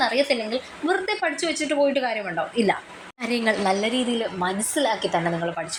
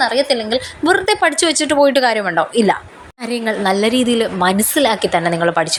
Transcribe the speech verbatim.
അറിയത്തില്ലെങ്കിൽ വെറുതെ പഠിച്ചു വെച്ചിട്ട് പോയിട്ട് കാര്യമുണ്ടോ? ഇല്ല. കാര്യങ്ങൾ നല്ല രീതിയിൽ മനസ്സിലാക്കി തന്നെ നിങ്ങൾ പഠിച്ചു